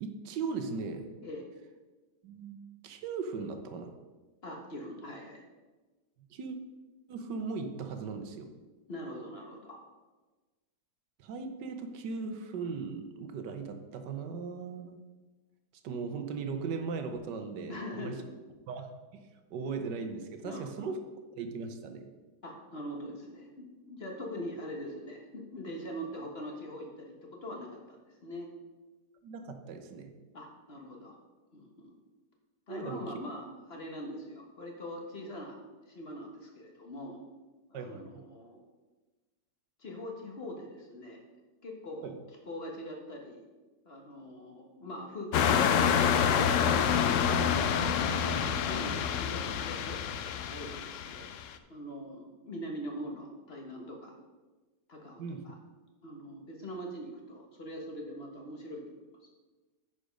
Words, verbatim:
一応ですね、ええ。きゅうふんだったかな。あ、きゅうふん。はいはい。きゅうふんも行ったはずなんですよ。なるほど、なるほど。台北ときゅうふんぐらいだったかな。ちょっともう本当にろくねんまえのことなんで、あんまりそこは覚えてないんですけど、確かその2で行きましたね。あ、なるほどですね。じゃあ特にあれですね、電車乗って他の地方行ったりってことはなかったんですね。なかったですね。あ、なるほど。うんうん、台湾なんかでもきゅう、はまあ、あれなんですよ。割と小さな島なんですけれども、あはいはいはい。の、地方地方でですね、結構はい。気候が違ったり、あの、まあ、風景が違ったりするので、特に日本列島なんかよりですね、あの、南の方の台南とか高雄うん。とか、あの、別の町に行くと、それはそれでまた面白いと思います。